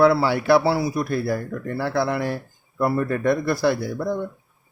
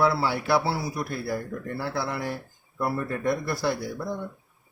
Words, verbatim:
પર માઇકા પણ ઊંચું થઈ જાય તો તેના કારણે કમ્યુટેટર ઘસાઈ જાય, બરાબર।